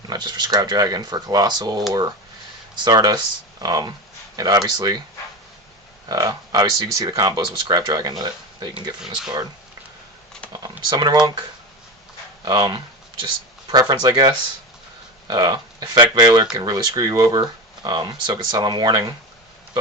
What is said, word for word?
not just for Scrap Dragon, for Colossal or Stardust. Um, and obviously, uh, obviously you can see the combos with Scrap Dragon that, that you can get from this card. Um, Summoner Monk, um, just preference, I guess. Uh, Effect Veiler can really screw you over. Um, so can Solemn Warning.